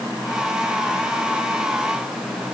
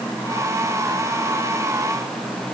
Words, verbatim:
(no speech)